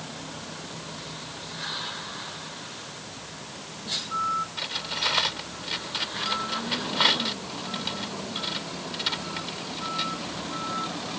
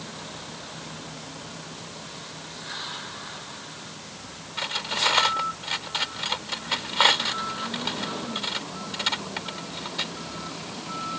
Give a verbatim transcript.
(no speech)